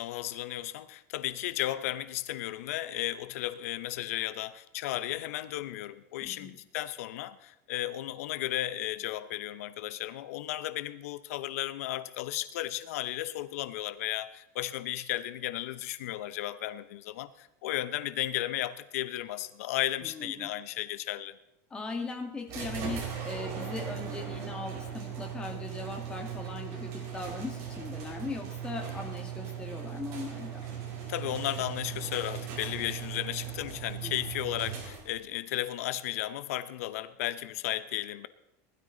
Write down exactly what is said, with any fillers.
hazırlanıyorsam tabii ki cevap vermek istemiyorum ve, eee, o tele eee, mesaja ya da çağrıya hemen dönmüyorum. O Hı işim hı. bittikten sonra, eee, onu ona göre, eee, cevap veriyorum arkadaşlarıma. Onlar da benim bu tavırlarıma artık alıştıkları için hâliyle sorgulamıyorlar veya başıma bir iş geldiğini genelde düşünmüyorlar cevap vermediğim zaman. O yönden bir dengeleme yaptık diyebilirim aslında. Ailem Hı için de yine hı. aynı şey geçerli. Ailen peki, yani, eee, dizi önceliğini al, işte, mutlaka önce cevap ver falan gibi bir davranış içindeler mi yoksa anlayış gösteriyorlar mı onlar da? Tabii onlar da anlayış gösteriyorlar artık belli bir yaşın üzerine çıktığım için, hani, Hı hı. keyfî olarak, eee, eee, telefonu açmayacağımın farkındalar. Belki müsait değilim